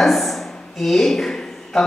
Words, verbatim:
एक